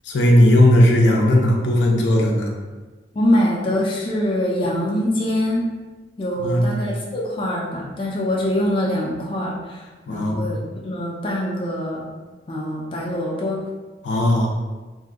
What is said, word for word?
所以你用的是羊的哪部分做的呢？我买的是羊肩，有大概四块儿吧，但是我只用了两块儿，然后我有哦用了半个嗯、呃白萝卜。哦，